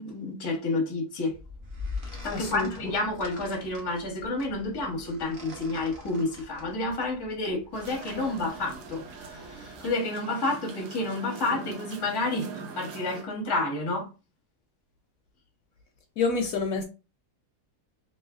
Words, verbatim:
mh, certe notizie. Perché quando vediamo qualcosa che non va, cioè secondo me non dobbiamo soltanto insegnare come si fa, ma dobbiamo fare anche vedere cos'è che non va fatto. Cos'è che non va fatto, perché non va fatto, e così magari partire al contrario, no? Io mi sono messa